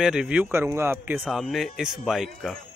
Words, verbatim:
मैं रिव्यू करूंगा आपके सामने इस बाइक का।